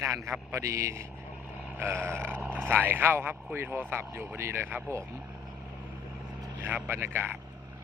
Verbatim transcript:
ท่านครับพอดีสายเข้าครับคุยโทรศัพท์อยู่พอดีเลยครับผมนะครับบรรยากาศ